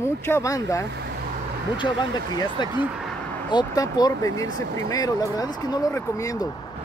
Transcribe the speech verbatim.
Mucha banda, mucha banda que ya está aquí opta por venirse primero. La verdad es que no lo recomiendo.